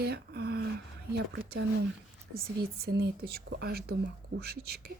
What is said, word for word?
Я протягну звідси ниточку аж до макушечки.